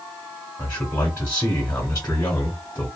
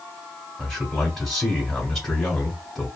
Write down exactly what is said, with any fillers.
I should like to see how Mister Young, the